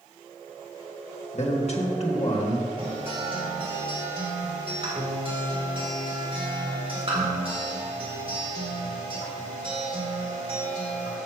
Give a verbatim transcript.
Then two to one.